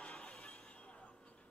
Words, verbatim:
(no speech)